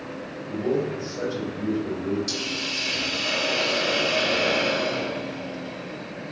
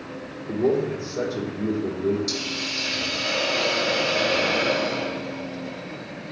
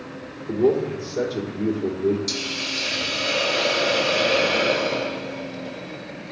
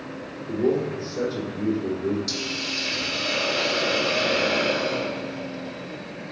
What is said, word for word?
The wolf had such a beautiful bleat.